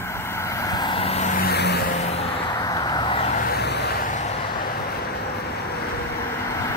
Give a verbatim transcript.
(no speech)